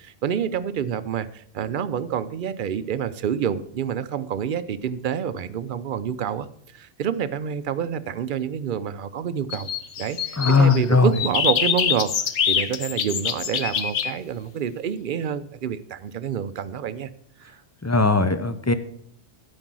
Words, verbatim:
Còn nếu như trong cái trường hợp mà, à, nó vẫn còn cái giá trị để mà sử dụng, nhưng mà nó không còn cái giá trị kinh tế và bạn cũng không có còn nhu cầu á, thì lúc này bạn hoàn toàn có thể tặng cho những cái người mà họ có cái nhu cầu. Đấy, thì thay À, vì bạn vứt rồi. bỏ một cái món đồ thì bạn có thể là dùng nó để làm một cái, gọi là, một cái điều nó ý nghĩa hơn là cái việc tặng cho cái người mà cần nó bạn nha. Rồi, ô kê.